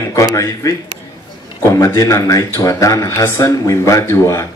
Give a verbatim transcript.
Mkono hivi. Kwa majina naitwa Dana Hassan, mwimbaji wa